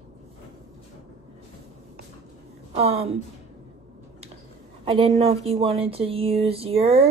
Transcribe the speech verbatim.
Um, I didn't know if you wanted to use your